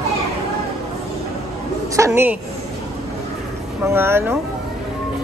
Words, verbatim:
Saan ni? Mga ano?